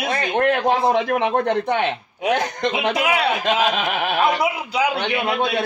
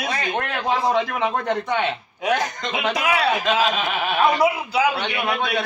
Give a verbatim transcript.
Wewe kwanza unajua unangoja retire. Eh, unajua. Au not retire unangoja